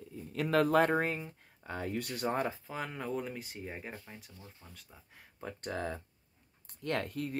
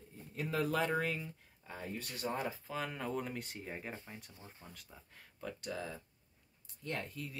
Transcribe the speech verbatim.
in the lettering. Uh, uses a lot of fun. Oh, let me see. I gotta find some more fun stuff. But uh, yeah, he